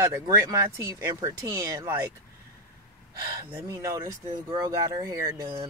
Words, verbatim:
to grit my teeth and pretend like, let me know this this girl got her hair done.